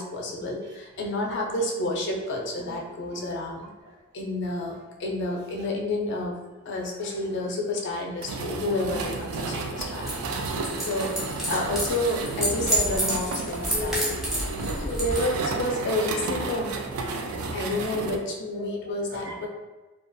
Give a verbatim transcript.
possible and not have this worship culture that goes around in the in the in the Indian, uh, uh, especially the superstar industry, whoever becomes a superstar. So uh, also, as you said, the norms things that there was, this was a recent, um, I don't know which movie it was that, but